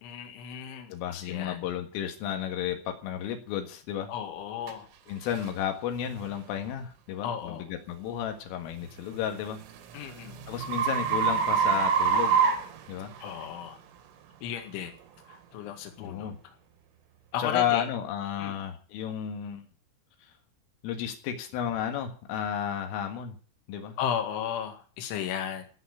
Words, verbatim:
Mm, 'Di ba, kasi yung mga yan. volunteers na nagre-repack ng relief goods, 'di ba? Oo. Minsan maghapon 'yan walang pahinga, 'di ba? Oo. Mabigat magbuhat tsaka mainit sa lugar, 'di ba? Mm. Tapos minsan, eh, kulang pa sa tulog, 'di ba? Oo, iyon din, kulang sa tulog. Oo. Ako Tsaka rin, eh. ano, Hmm. ah, yung logistics ng mga ano, ah, hamon, 'di ba? Oo, isa yan.